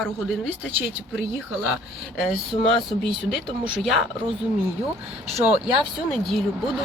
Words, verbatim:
пару годин вистачить, приїхала з ума собі сюди, тому що я розумію, що я всю неділю буду